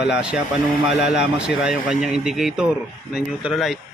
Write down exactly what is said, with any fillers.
Wala siya, paano mo malalaman sira yung kanyang indicator na neutral light?